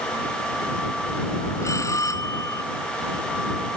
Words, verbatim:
(no speech)